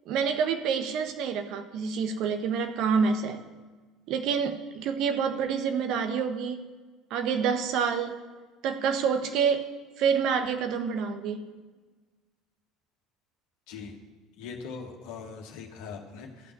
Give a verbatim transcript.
मैंने कभी पेशेंस नहीं रखा किसी चीज़ को लेके, मेरा काम ऐसा है। लेकिन क्योंकि ये बहुत बड़ी जिम्मेदारी होगी, आगे दस साल तक का सोच के फिर मैं आगे कदम बढ़ाऊंगी। जी, ये तो अ, सही कहा आपने।